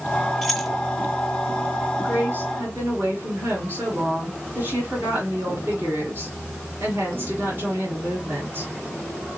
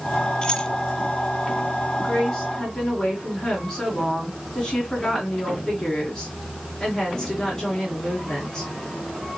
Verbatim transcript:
Grace had been away from home so long that she had forgotten the old figures, and hence did not join in the movement.